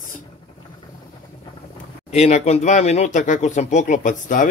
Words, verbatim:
I nakon dva minuta kako sam poklopac stavio,